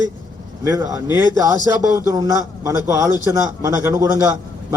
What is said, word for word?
నేనైతే ఆశాభావంతో ఉన్నా. మనకు ఆలోచన మనకు అనుగుణంగా